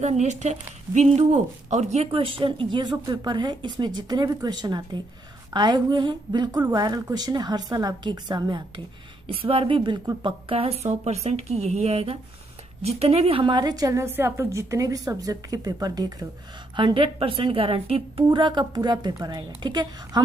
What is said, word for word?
Next है बिंदुओं, और ये क्वेश्चन, ये जो पेपर है इसमें जितने भी क्वेश्चन आते हैं आए हुए हैं, बिल्कुल वायरल क्वेश्चन है, हर साल आपके एग्जाम में आते हैं। इस बार भी बिल्कुल पक्का है सौ परसेंट की यही आएगा। जितने भी हमारे चैनल से आप लोग जितने भी सब्जेक्ट के पेपर देख रहे हो, हंड्रेड परसेंट गारंटी पूरा का पूरा पेपर आएगा, ठीक है। हम